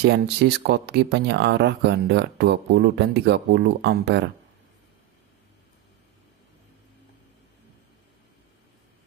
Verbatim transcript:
C N C Schottky penyearah ganda dua puluh dan tiga puluh ampere.